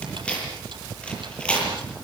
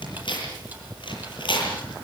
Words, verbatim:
(no speech)